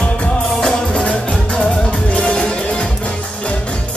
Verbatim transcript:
(no speech)